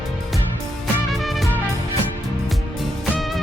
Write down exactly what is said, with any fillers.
(no speech)